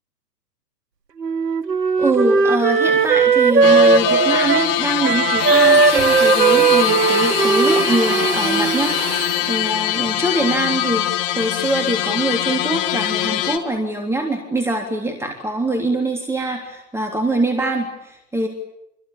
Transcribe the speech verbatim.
Ừ, ờ, hiện tại thì người Việt Nam ấy đang đứng thứ ba trên thế giới về cái số lượng người ở Nhật nhá. Thì ờ, trước Việt Nam thì hồi xưa thì có người Trung Quốc và người Hàn Quốc là nhiều nhất này. Bây giờ thì hiện tại có người Indonesia và có người Nepal. Thì